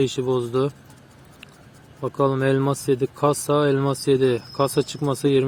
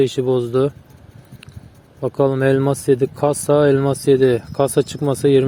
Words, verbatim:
İşi bozdu. Bakalım elmas yedi. Kasa elmas yedi. Kasa çıkmasa yirmi